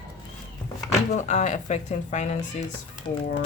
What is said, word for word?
Evil eye affecting finances for